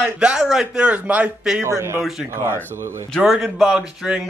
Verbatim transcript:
That right there is my favorite oh, yeah. motion card. Oh, absolutely. Jorgen Bogstrings.